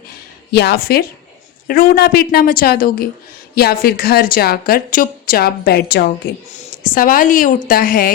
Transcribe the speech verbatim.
या फिर रोना पीटना मचा दोगे, या फिर घर जाकर चुपचाप बैठ जाओगे। सवाल ये उठता है